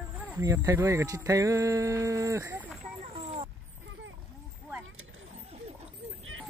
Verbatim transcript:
เมียไทยด้วยกับชิดไทยเออ